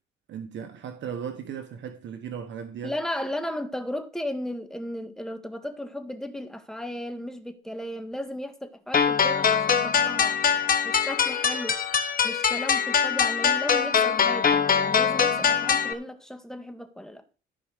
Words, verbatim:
انت حتى لو دلوقتي كده في حته الغيره والحاجات اللي ديت. انا اللي انا من تجربتي ان ال... ان ال... الارتباطات والحب ده بالافعال مش بالكلام، لازم يحصل افعال قدامك عشان تقتنع، مش شكل حلو، مش كلام في الفاضي عمال، لازم يحصل حاجه، يعني لازم يحصل افعال تبين لك الشخص ده بيحبك ولا لا.